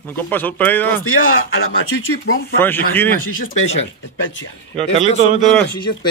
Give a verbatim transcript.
Mi compa Saúl Pereira. Costilla a la machichi, prom, machichi special. Especial. Carlitos, ¿dónde te vas?